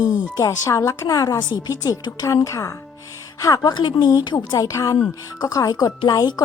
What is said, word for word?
แก่ชาวลัคนาราศีพิจิกทุกท่านค่ะหากว่าคลิปนี้ถูกใจท่านก็ขอให้กดไลค์